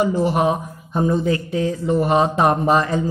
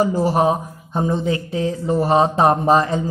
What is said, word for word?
लोहा हम लोग देखते लोहा, तांबा,